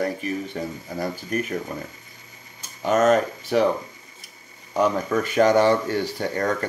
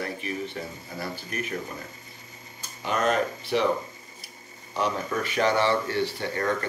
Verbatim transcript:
thank yous and announce a t-shirt winner. Alright, so uh, my first shout out is to Erica